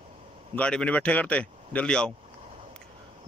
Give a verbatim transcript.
गाड़ी में नहीं बैठे करते, जल्दी आओ।